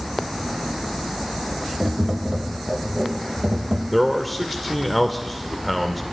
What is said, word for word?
There are sixteen ounces to the pound's